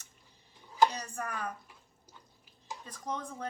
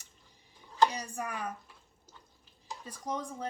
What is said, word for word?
is uh, just close the lid.